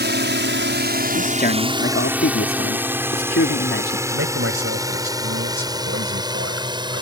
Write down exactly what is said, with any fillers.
This journey, like all previous ones, is purely imagined. Make for myself an experience of blazing fire.